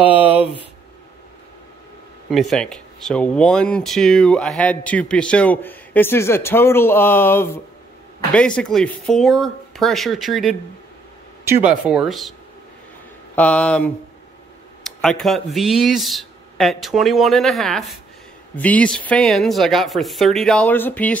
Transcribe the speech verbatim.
of, let me think. So one, two, I had two pieces. So this is a total of basically four pressure treated two by fours. Um, I cut these at twenty-one and a half. These fans I got for thirty dollars a piece.